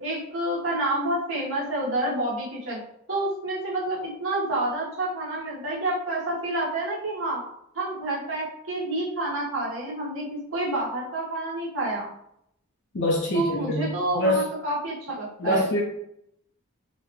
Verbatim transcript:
एक का नाम बहुत फेमस है उधर, बॉबी किचन। तो उसमें से मतलब इतना ज्यादा अच्छा खाना मिलता है कि आपको ऐसा फील आता है ना कि हाँ, हम घर बैठ के ही खाना खा रहे हैं, हमने किस कोई बाहर का खाना नहीं खाया। बस ठीक तो है फिर। मुझे तो बस वहाँ का काफी अच्छा लगता बस है। फिर